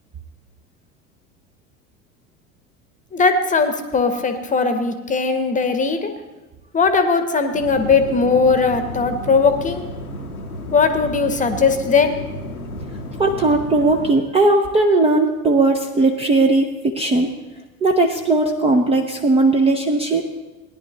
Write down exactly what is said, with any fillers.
That sounds perfect for a weekend read. What about something a bit more uh, thought provoking? What would you suggest then? For thought provoking, I often lean towards literary fiction that explores complex human relationships.